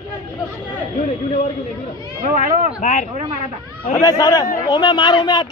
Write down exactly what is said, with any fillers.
अबे मारा था अबे सौरभ ओ मैं मार ओ मैं